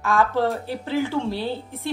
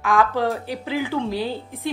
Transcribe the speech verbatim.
आप अप्रैल टू मई इसी